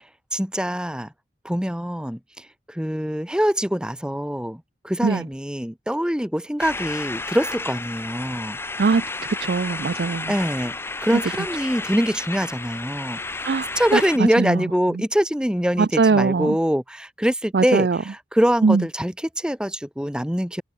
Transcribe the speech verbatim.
진짜 보면 그 헤어지고 나서 그 네. 사람이 떠올리고 생각이 들었을 거 아니에요. 아 그쵸. 맞아요. 예. 그런 생각이 들죠. 사람이 되는 게 중요하잖아요. 스쳐가는 인연이 맞아요. 아니고 잊혀지는 인연이 되지 맞아요. 말고 그랬을 때 맞아요. 그러한 음. 것들 잘 캐치해 가지고 남는 기억